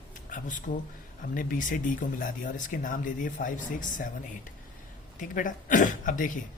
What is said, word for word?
अब उसको हमने बी से डी को मिला दिया और इसके नाम दे दिए फाइव सिक्स सेवन एट। ठीक है बेटा। अब देखिए